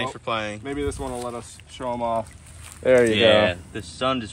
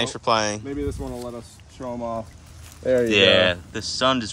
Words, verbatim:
Thanks for playing. Maybe this one will let us show them off. There you yeah, go. Yeah, the sun just